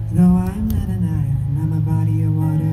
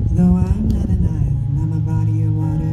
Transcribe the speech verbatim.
Though I'm not an island, I'm a body of water.